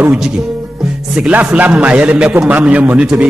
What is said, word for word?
ujigi sigla fla mayele me ko mam nyo monito be